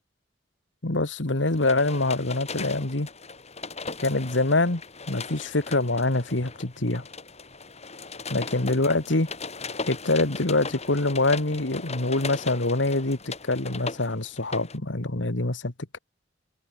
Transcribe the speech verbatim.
بص، بالنسبة لأغاني المهرجانات الأيام دي، كانت زمان مفيش فكرة معينة فيها بتديها. لكن دلوقتي ابتدت دلوقتي كل مغني نقول مثلا الأغنية دي بتتكلم مثلا عن الصحاب، الأغنية دي مثلا بتتكلم